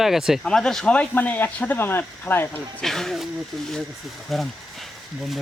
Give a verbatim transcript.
গেছে আমাদের সবাই মানে একসাথে আমরা ফালায় ফেলছি বন্ধ